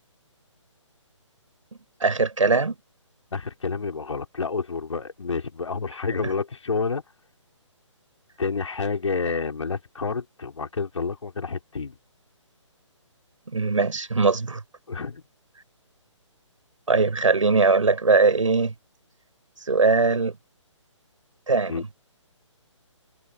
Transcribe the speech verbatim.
اخر كلام. اخر كلام يبقى غلط. لا اصبر بقى، ماشي بقى. اول حاجه بلاط الشونه، تاني حاجه ملاس كارد، وبعد كده زلاق، وبعد كده حتتين. ماشي مظبوط. طيب خليني اقول لك بقى ايه سؤال تاني.